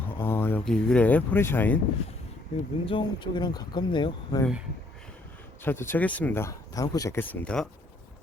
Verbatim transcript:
어, 여기 유래 포레샤인 문정 쪽이랑 가깝네요. 네, 잘 도착했습니다. 다음 코스 잡겠습니다.